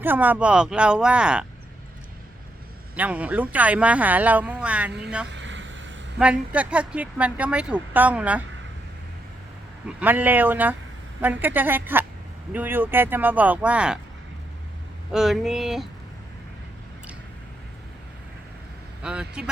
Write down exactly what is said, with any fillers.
เข้ามาบอกเราว่าอย่างลุงจ่อยมาหาเราเมื่อวานนี้เนาะมันก็ถ้าคิดมันก็ไม่ถูกต้องนะมันเร็วนะมันก็จะแค่อยู่ๆแกจะมาบอกว่าเออนี่เออที่